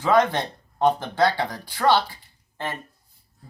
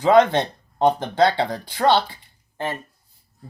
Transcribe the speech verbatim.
drive it off the back of a truck and